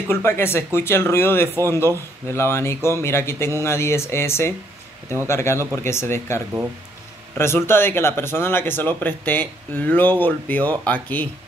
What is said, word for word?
Disculpa que se escuche el ruido de fondo del abanico. Mira, aquí tengo un A diez S que tengo cargando porque se descargó. Resulta de que la persona a la que se lo presté lo golpeó aquí.